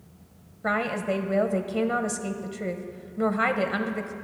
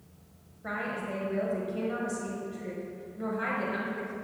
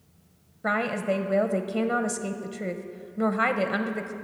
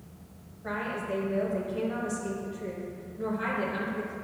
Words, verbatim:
Try as they will, they cannot escape the truth, nor hide it under the